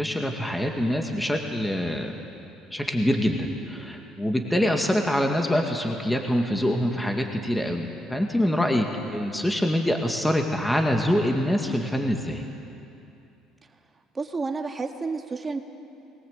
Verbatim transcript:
منتشرة في حياة الناس بشكل بشكل كبير جدًا، وبالتالي أثّرت على الناس بقى في سلوكياتهم، في ذوقهم، في حاجات كتيرة أوي، فأنتِ من رأيِك السوشيال ميديا أثّرت على ذوق الناس في الفن إزاي؟ بُص، هو أنا باحس إن السوشيال